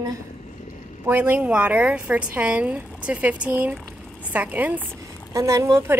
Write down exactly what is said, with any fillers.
boiling water for ten to fifteen seconds, and then we'll put